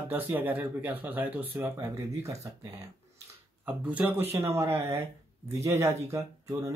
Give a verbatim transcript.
दस या ग्यारह रुपये के आसपास आए तो उससे आप एवरेज भी कर सकते हैं। अब दूसरा क्वेश्चन हमारा है विजय झा जी का, जो उन्होंने